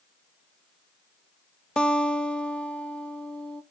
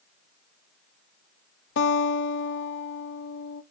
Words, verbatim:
(no speech)